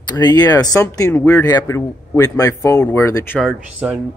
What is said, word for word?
Yeah, something weird happened with my phone where the charge sun